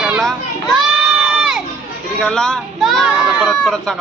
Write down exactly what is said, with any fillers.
किती काढला? आता परत परत सांगा.